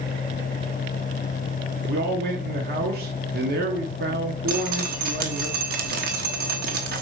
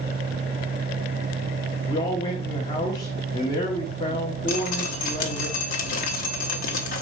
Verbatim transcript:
We all went in the house, and there we found four